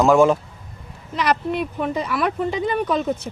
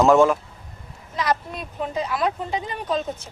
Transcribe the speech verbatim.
Number বলো না, আপনি ফোনটা আমার ফোনটা দিন, আমি কল করছি।